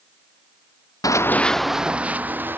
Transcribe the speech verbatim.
(no speech)